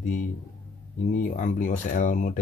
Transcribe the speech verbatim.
Di ini ampli O C L model